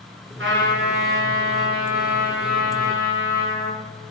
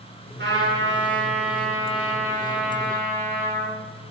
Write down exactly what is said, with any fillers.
(no speech)